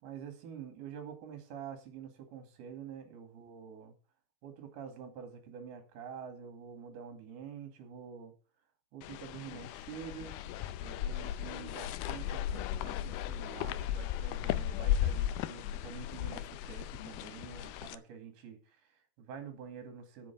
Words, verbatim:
Mas assim, eu já vou começar seguindo o seu conselho, né? Eu vou, vou trocar as lâmpadas aqui da minha casa, eu vou mudar o ambiente, eu vou, vou tentar dormir mais cedo, eu vou diminuir bastante a tela do celular, que eu acho que é um baita vício que ocupa muito do nosso tempo no dia, falar que a gente vai no banheiro no celular